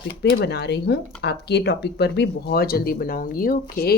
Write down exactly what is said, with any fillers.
Topic पे बना रही हूँ, आपके टॉपिक पर भी बहुत जल्दी बनाऊँगी। ओके।